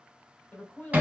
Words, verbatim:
The recoil